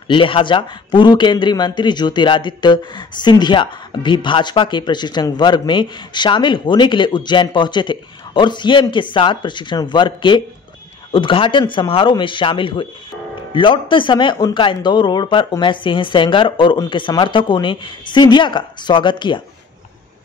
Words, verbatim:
लिहाजा पूर्व केंद्रीय मंत्री ज्योतिरादित्य सिंधिया भी भाजपा के प्रशिक्षण वर्ग में शामिल होने के लिए उज्जैन पहुंचे थे और सीएम के साथ प्रशिक्षण वर्ग के उद्घाटन समारोह में शामिल हुए। लौटते समय उनका इंदौर रोड पर उमेश सिंह सेंगर और उनके समर्थकों ने सिंधिया का स्वागत किया।